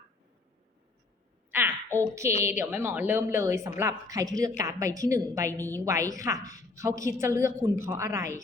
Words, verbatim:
อ่ะโอเคเดี๋ยวแม่หมอเริ่มเลยสำหรับใครที่เลือกการ์ดใบที่หนึ่งใบนี้ไว้ค่ะเขาคิดจะเลือกคุณเพราะอะไร